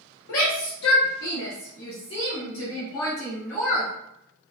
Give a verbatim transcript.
Mister Penis, you seem to be pointing north.